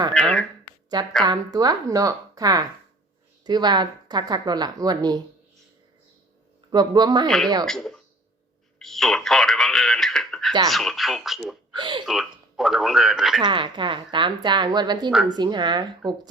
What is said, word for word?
เอาจัดตามตัวเนาะค่ะถือว่าคักๆแล้วล่ะงวดนี้รวบรวมมาให้แล้วสูตรพ่อโดยบังเอิญสูตรฟุกสูตรสูตรพ่อโดยบังเอิญค่ะค่ะตามจ้างวดวันที่หนึ่งสิงหาคม